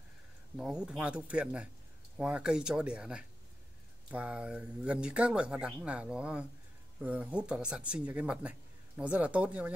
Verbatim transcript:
Nó hút hoa thuốc phiện này, hoa cây chó đẻ này, và gần như các loại hoa đắng là nó hút và nó sản sinh ra cái mật này. Nó rất là tốt nha.